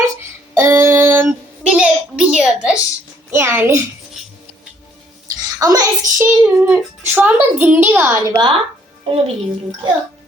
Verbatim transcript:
e, bile biliyordur. Yani. Ama Eskişehir şu anda dindi galiba. Onu biliyorum. Yok.